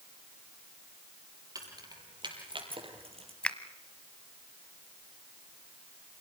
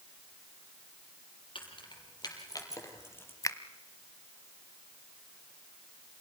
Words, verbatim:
(no speech)